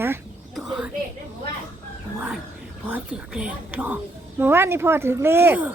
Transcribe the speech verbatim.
นะตอนเมื่อวานพ่อถือเลขเนาะเมื่อวานนี่พ่อถือเลข